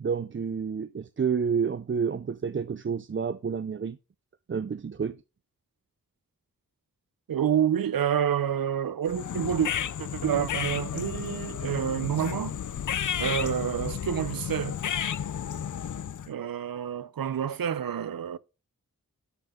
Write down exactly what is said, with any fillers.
Donc, euh, est-ce que on peut, on peut faire quelque chose là pour la mairie? Un petit truc. Euh, oui, euh, au niveau de la mairie, euh, normalement, euh, ce que moi je sais euh, qu'on doit faire, euh,